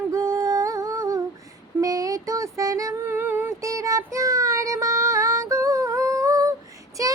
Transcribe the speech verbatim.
मैं तो सनम तेरा प्यार मांगू